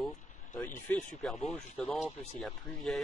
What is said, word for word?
Euh, il fait super beau justement, en plus il y a pluie.